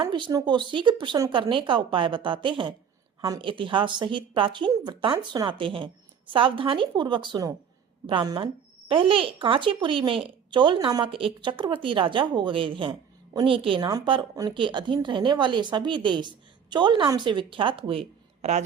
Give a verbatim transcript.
भगवान विष्णु को शीघ्र प्रसन्न करने का उपाय बताते हैं। हम इतिहास सहित प्राचीन वृत्तांत सुनाते हैं, सावधानी पूर्वक सुनो। ब्राह्मण, पहले कांचीपुरी में चोल नामक एक चक्रवर्ती राजा हो गए हैं। उन्हीं के नाम पर उनके अधीन रहने वाले सभी देश चोल नाम से विख्यात हुए।